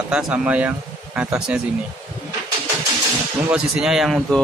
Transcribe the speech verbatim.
rata sama yang atasnya sini. Ini posisinya yang untuk